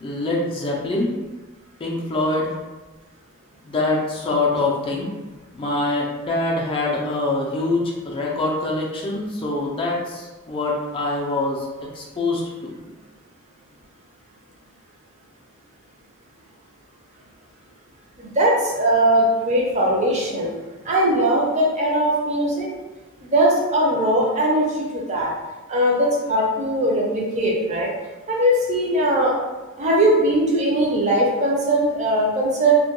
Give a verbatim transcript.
Led Zeppelin, Pink Floyd, that sort of thing. My dad had a huge record collection, so that's what I was exposed to. That's a great foundation. I love that era of music. There's a raw energy to that. Uh, that's hard to replicate, right? Have you seen? Uh, have you been to any live concert? Uh, concert